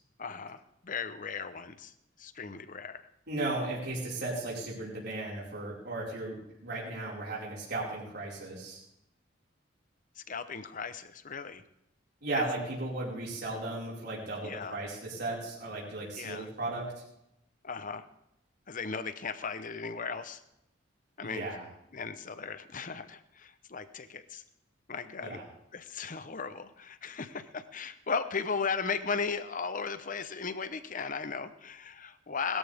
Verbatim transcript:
Uh-huh. Very rare ones, extremely rare. No, in case the set's, like, super in demand or for or if you're right now, we're having a scalping crisis. Scalping crisis, really? Yeah, It's like, people would resell them for, like, double the Yeah. price of the sets or, like, do, like, Yeah. sealed product. Uh-huh. 'Cause they know they can't find it anywhere else? I mean, if Yeah. and so they're it's like tickets. My god, Yeah. it's so horrible. Well, people gotta make money all over the place any way they can, I know. Wow.